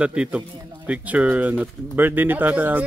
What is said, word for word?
Tito, picture, ano, birthday ni Tata Alvin.